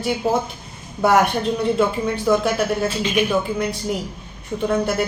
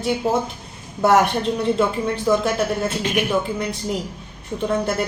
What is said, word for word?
যে পথ বা আসার জন্য যে ডকুমেন্টস দরকার তাদের কাছে লিগেল ডকুমেন্টস নেই, সুতরাং তাদের